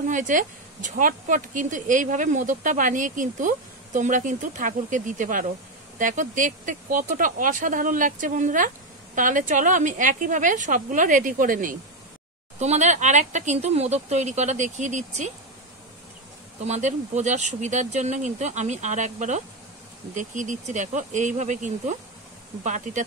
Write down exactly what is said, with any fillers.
হয়েছে ঝটপট কিন্তু এইভাবে মোদকটা বানিয়ে কিন্তু তোমরা কিন্তু ঠাকুরকে দিতে পারো। দেখো দেখতে কতটা অসাধারণ লাগছে বন্ধুরা। তাহলে চলো আমি একইভাবে সবগুলো রেডি করে নেই। তোমাদের আর একটা কিন্তু মোদক তৈরি করা দেখিয়ে দিচ্ছি, তোমাদের বোঝার সুবিধার জন্য কিন্তু আমি আর একবারও দেখিয়ে দিচ্ছি। দেখো এইভাবে কিন্তু বাটিটা